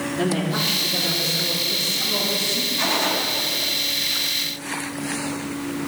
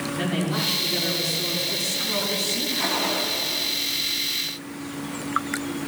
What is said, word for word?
non è macchina da questo muoversi.